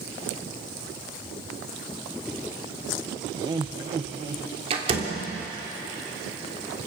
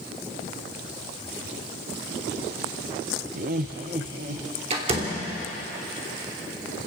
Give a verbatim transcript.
(no speech)